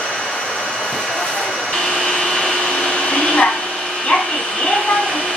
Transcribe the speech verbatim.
次は八重三口